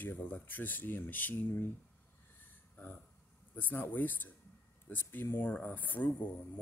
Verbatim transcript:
You have electricity and machinery. Uh, let's not waste it. Let's be more uh, frugal and more